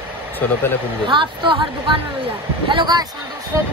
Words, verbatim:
चलो पहले हाफ तो हर दुकान में मिल जाए। हेलो गाइस, हम दूसरे